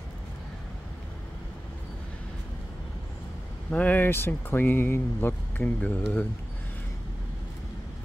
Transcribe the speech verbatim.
Nice and clean, looking good.